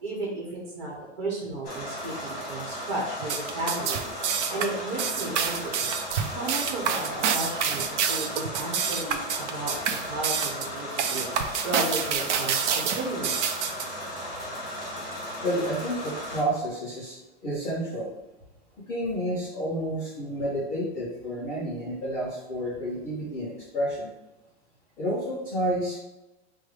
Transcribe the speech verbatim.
even if it's not a personal or speaking from scratch with the family. And it makes me wonder how much of that attachment is actually about the quality of the people rather than our stability. Well, I think the process is essential. Cooking is almost meditative for many and it allows for creativity and expression. It also ties